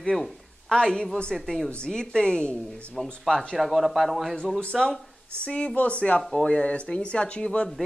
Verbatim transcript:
Viu? Aí você tem os itens. Vamos partir agora para uma resolução. Se você apoia esta iniciativa,